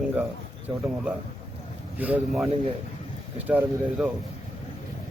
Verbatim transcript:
చెప్పడం వల్ల ఈరోజు మార్నింగే కృష్ణారామ విలేజ్లో